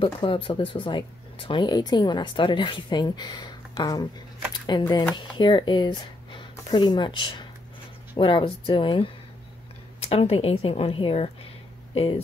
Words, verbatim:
book club. So this was like twenty eighteen when I started everything. Um, and then here is pretty much what I was doing. I don't think anything on here is